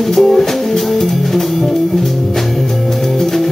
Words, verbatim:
(no speech)